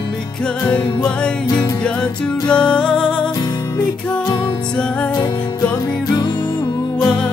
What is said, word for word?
ไม่เคยไว้ยังอยากจะรักไม่เข้าใจก็ไม่รู้ว่า